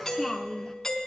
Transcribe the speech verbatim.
sei